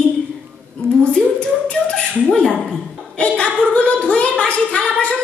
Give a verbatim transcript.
বুঝে উঠতে উঠতেও তো সময় লাগবে। এই কাপড়গুলো ধুয়ে বাসি থালা বাসন